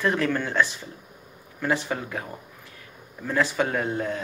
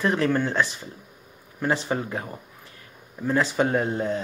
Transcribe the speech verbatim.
تغلي من الأسفل، من أسفل القهوة، من أسفل